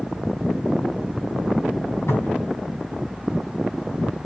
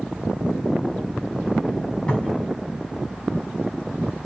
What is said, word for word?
(no speech)